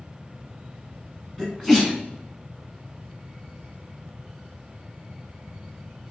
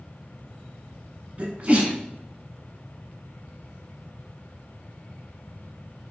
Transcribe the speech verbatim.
(no speech)